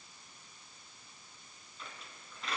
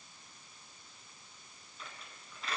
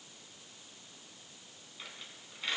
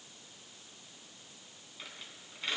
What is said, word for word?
(no speech)